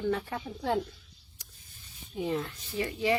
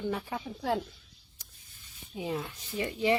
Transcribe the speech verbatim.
นะคะเพื่อนๆเนี่ยเยอะ